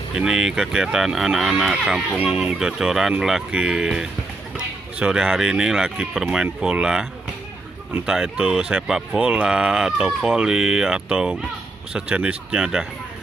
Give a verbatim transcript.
Ini kegiatan anak-anak kampung Jocoran lagi sore hari ini lagi bermain bola, entah itu sepak bola atau voli atau sejenisnya dah.